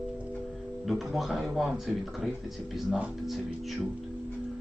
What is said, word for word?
Допомагаю вам це відкрити, це пізнати, це відчути.